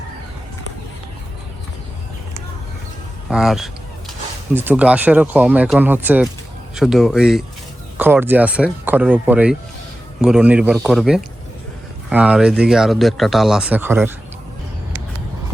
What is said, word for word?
আর যেহেতু ঘাসেরও কম, এখন হচ্ছে শুধু এই খড় যে আছে খড়ের উপরেই গরু নির্ভর করবে। আর এদিকে আরও দু একটা টাল আছে খড়ের।